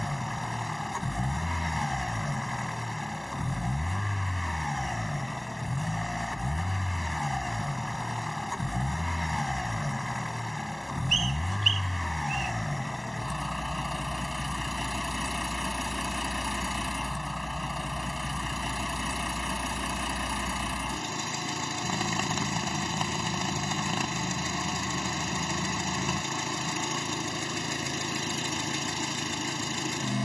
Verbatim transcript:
(no speech)